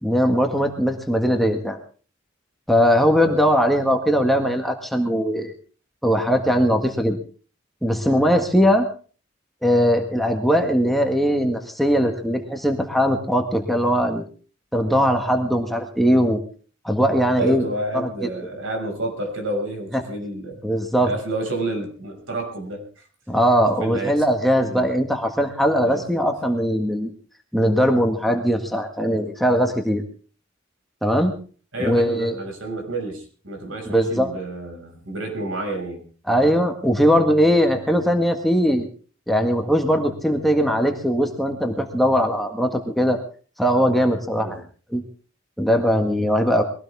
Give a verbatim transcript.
ان هي مراته مات- ماتت في المدينه ديت يعني. فهو بيقعد يدور عليها بقى وكده، واللعبه مليانه اكشن و... وحاجات يعني لطيفه جدا. بس المميز فيها آه الاجواء اللي هي ايه النفسيه اللي بتخليك تحس انت في حاله من التوتر كده، اللي هو انت بتدور على حد ومش عارف ايه، واجواء يعني ايوه، ايه تبقى محترمه قاعد جدا. قاعد متوتر كده وايه، وتشوف ايه ال- عارف بالظبط. اللي هو شغل الترقب ده. اه، تشوف ايه اللي وبتحل هيحصل. الغاز بقى، يعني انت حرفيا حل الغاز فيها اكتر من من من الضرب والحاجات دي نفسها، فاهم يعني فيها الغاز كتير. تمام. ايوه ايوه، علشان ما تملش، ما تبقاش ماشي وبالظبط. ب- بريتم معين يعني. ايوه، وفي برضو ايه الحلو فيها ان هي في يعني وحوش برضو كتير بتهجم عليك في الوسط وانت بتروح تدور على مراتك وكده، فهو جامد صراحه مم. يعني. ده بقى يعني رهيبه قوي.